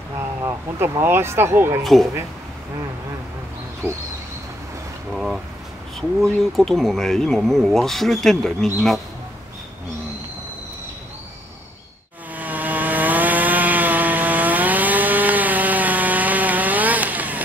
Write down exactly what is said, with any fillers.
ああ、本当は回した方がいいんですね。そう。うんうんうんうん。そう。ああ、そういうこともね、今もう忘れてんだよ、みんな。